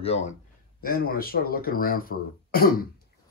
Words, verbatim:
going. Then when I started looking around for